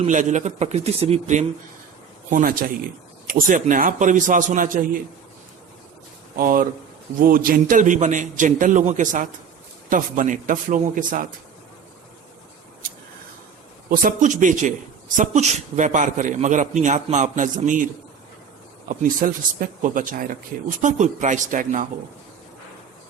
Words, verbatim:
मिला जुलाकर प्रकृति से भी प्रेम होना चाहिए, उसे अपने आप पर विश्वास होना चाहिए और वो जेंटल भी बने, जेंटल लोगों के साथ, टफ बने, टफ लोगों के साथ। वो सब कुछ बेचे, सब कुछ व्यापार करे, मगर अपनी आत्मा, अपना जमीर, अपनी सेल्फ रिस्पेक्ट को बचाए रखे, उस पर कोई प्राइस टैग ना हो।